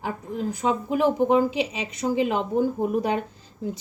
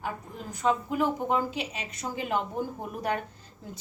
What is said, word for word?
আর সবগুলো উপকরণকে একসঙ্গে লবণ, হলুদ আর